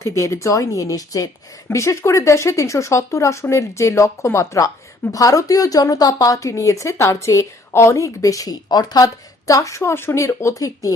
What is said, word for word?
প্রার্থীদের জয় নিয়ে নিশ্চিত। বিশেষ করে দেশে তিনশো সত্তর আসনের যে লক্ষ্যমাত্রা ভারতীয় জনতা পার্টি নিয়েছে তার চেয়ে অনেক বেশি, অর্থাৎ চারশো আসনের অধিক নিয়ে